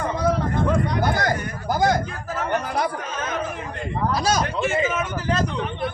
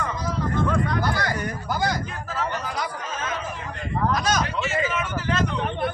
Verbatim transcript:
బాబాయ్ బాబాయ్ అన్న